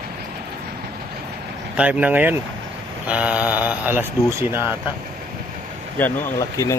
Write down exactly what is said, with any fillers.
Time na ngayon, uh, alas dose na ata. Yan o, ang laki ng